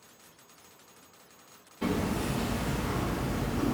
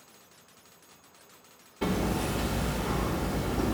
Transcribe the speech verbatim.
(no speech)